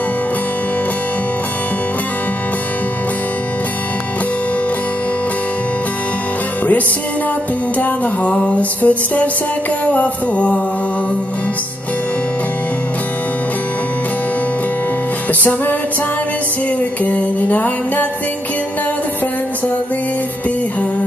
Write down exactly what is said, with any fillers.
Racing up and down the halls, footsteps echo off the walls. The summertime is here again, and I'm not thinking of the friends I'll leave behind.